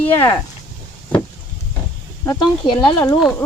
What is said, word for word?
เราต้องเข็นแล้วเหรอลูก